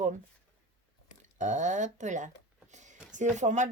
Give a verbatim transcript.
Hop là. C'est le format